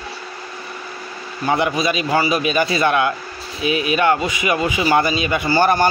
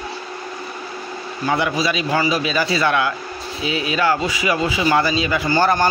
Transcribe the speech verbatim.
মাজার পূজারী ভণ্ড বেদাতি যারা এরা অবশ্যই অবশ্যই মাজা নিয়ে ব্যবসা মরা